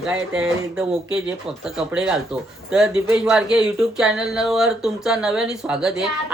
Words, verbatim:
काय तयारी एकदम ओके जे फक्त कपडे घालतो. तर दीपेश वारके युट्यूब चॅनलवर तुमचं नव्याने स्वागत आहे.